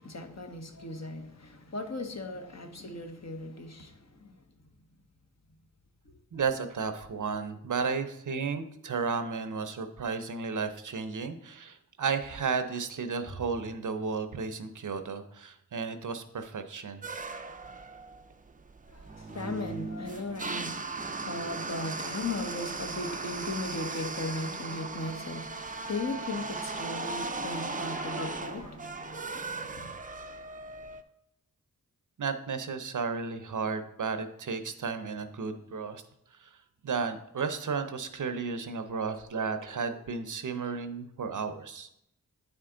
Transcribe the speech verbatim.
Japanese cuisine. What was your absolute favorite dish? That's a tough one, but I think the ramen was surprisingly life changing. I had this little hole in the wall place in Kyoto, and it was perfection. Ramen. I know ramen, uh, but I'm always a bit intimidated by making it myself. Do you think it's really that hard to get right? Not necessarily hard, but it takes time and a good broth. The restaurant was clearly using a broth that had been simmering for hours.